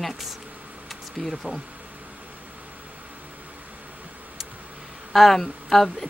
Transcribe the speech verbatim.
Next, it's beautiful. Um, of